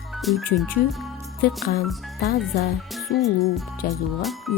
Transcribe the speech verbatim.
Üçüncü, tıkan, taza, sulu жазууга